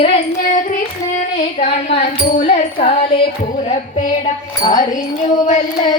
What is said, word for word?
കൃഷ്ണനെ കാണാൻ പുലർക്കാലെ പുറപ്പെട അറിഞ്ഞു വല്ല